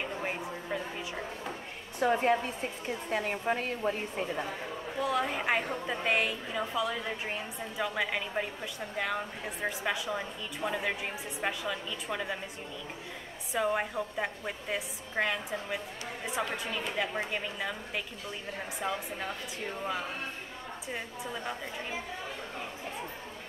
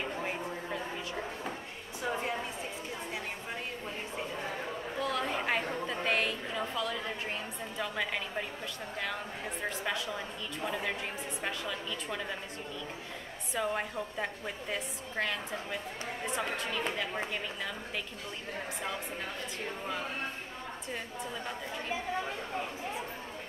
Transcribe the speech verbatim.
Wait for the future. So if you have these six kids standing in front of you, what do you say to them? Well, I hope that they, you know, follow their dreams and don't let anybody push them down, because they're special and each one of their dreams is special and each one of them is unique. So I hope that with this grant and with this opportunity that we're giving them, they can believe in themselves enough to, um, to, to live out their dream.